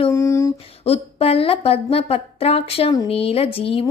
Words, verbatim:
उत्पल्ल पद्मपत्राक्षं नीलजीमु